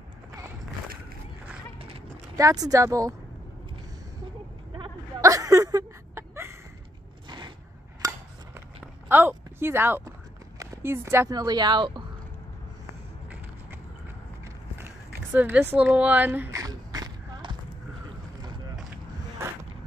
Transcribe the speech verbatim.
That's a double. That's a double. Oh, he's out. He's definitely out. So this little one.